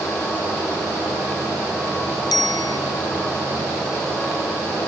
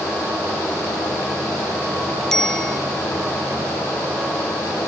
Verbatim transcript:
(no speech)